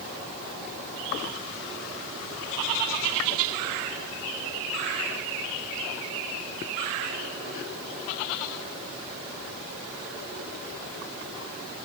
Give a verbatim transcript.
(no speech)